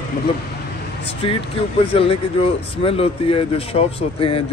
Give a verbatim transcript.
मतलब स्ट्रीट के ऊपर चलने की जो स्मेल होती है, जो शॉप्स होते हैं,